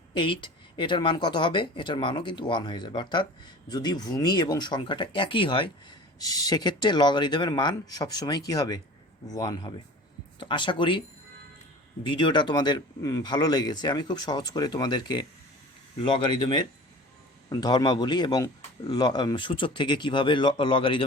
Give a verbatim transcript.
Eight, এটার মান কত হবে? এটার মানও কিন্তু ওয়ান হয়ে যাবে। অর্থাৎ যদি ভূমি এবং সংখ্যাটা একই হয় সেক্ষেত্রে লগারিদমের মান সবসময় কি হবে? ওয়ান হবে। তো আশা করি ভিডিওটা তোমাদের ভালো লেগেছে। আমি খুব সহজ করে তোমাদেরকে লগারিদমের ধর্মাবলী এবং সূচক থেকে কিভাবে লগারিদম